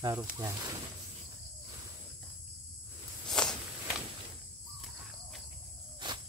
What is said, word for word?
harusnya.